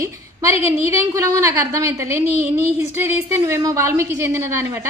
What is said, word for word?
మరి ఇక నీదేం కులమో నాకు అర్థమైతలే. నీ నీ హిస్టరీ తీస్తే నువ్వేమో వాల్మీకి చెందిన దానివట,